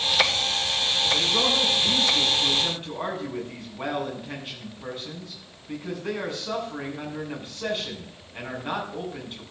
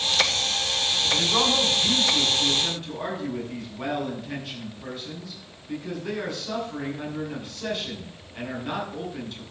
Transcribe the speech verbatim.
It is almost useless to attempt to argue with these well-intentioned persons because they are suffering under an obsession and are not open to